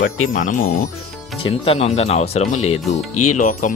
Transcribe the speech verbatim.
కాబట్టి మనము చింత నొందన అవసరము లేదు. ఈ లోకం